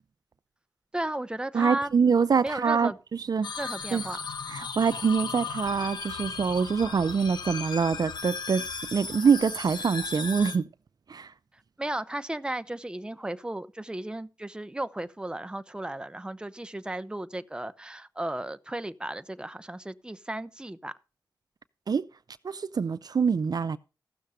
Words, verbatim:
对啊，我觉得我还他停留在她没有任何就是任何变对，化。我还停留在她就是说“我就是怀孕了，怎么了”的的的那个那个采访节目里。没有，她现在就是已经回复就是已经就是又回复了，然后出来了，然后就继续在录这个，呃，推理吧的这个好像是第三季吧。诶，她是怎么出名的来